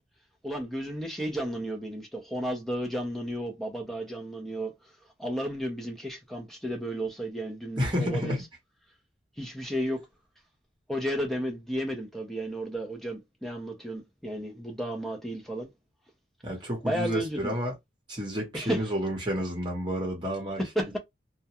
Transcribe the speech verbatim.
Ulan gözümde şey canlanıyor benim işte. Honaz Dağı canlanıyor, Baba Dağı canlanıyor. Allah'ım diyorum bizim keşke kampüste de böyle olsaydı yani dümdüz ovadayız. Hiçbir şey yok. Hocaya da deme, diyemedim tabii yani orada hocam ne anlatıyorsun yani bu dağ mağ değil falan. Yani çok Bayağı ucuz bir espri üzüldüm. ama çizecek bir şeyiniz olurmuş en azından bu arada, daha maaş değil.